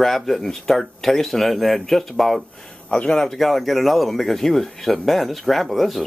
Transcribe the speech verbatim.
grabbed it and started tasting it, and it just about, I was going to have to go and get another one because he was, he said, man, this grandpa, this is